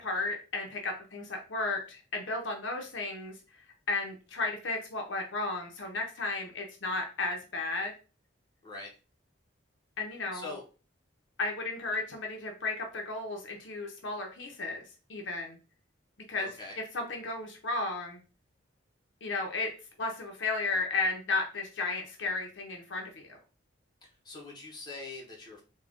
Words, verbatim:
part and pick up the things that worked and build on those things and try to fix what went wrong. So next time it's not as bad. Right. And, you know, so, I would encourage somebody to break up their goals into smaller pieces, even. Because okay. if something goes wrong, you know, it's less of a failure and not this giant scary thing in front of you. So would you say that your